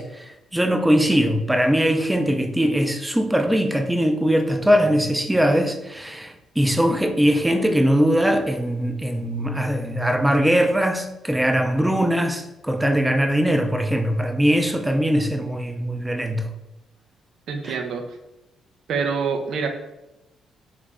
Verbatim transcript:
Yo no coincido. Para mí hay gente que es súper rica, tiene cubiertas todas las necesidades y, son, y es gente que no duda en, en armar guerras, crear hambrunas con tal de ganar dinero, por ejemplo. Para mí eso también es ser muy, muy violento. Entiendo. Pero mira.